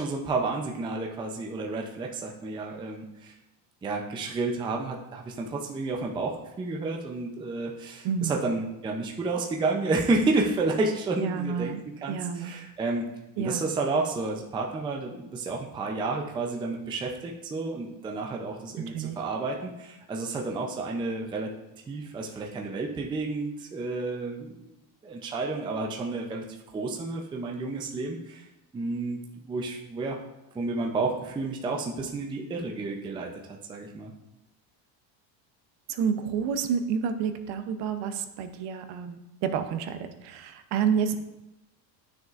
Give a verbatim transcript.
so ein paar Warnsignale quasi, oder Red Flags, sagt man ja, ähm, ja, geschrillt haben, habe ich dann trotzdem irgendwie auf mein Bauchgefühl gehört und äh, mhm. es hat dann ja nicht gut ausgegangen, wie du vielleicht schon ja, denken kannst. Ja. Ähm, ja. Das ist halt auch so, als Partner, weil du bist ja auch ein paar Jahre quasi damit beschäftigt so und danach halt auch das irgendwie okay. zu verarbeiten. Also es ist halt dann auch so eine relativ, also vielleicht keine weltbewegend äh, Entscheidung, aber halt schon eine relativ große für mein junges Leben, mh, wo ich, wo ja, wo mir mein Bauchgefühl mich da auch so ein bisschen in die Irre ge- geleitet hat, sage ich mal. So einen großen Überblick darüber, was bei dir ähm, der Bauch entscheidet. Ähm, jetzt